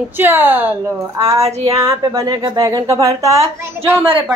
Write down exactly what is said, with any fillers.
चलो आज यहाँ पे बनेगा बैगन का भरता जो हमारे